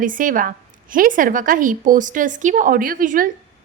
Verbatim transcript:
सेवा हे सर्व काही पोस्टर्स किंवा ऑडिओ व्हिज्युअल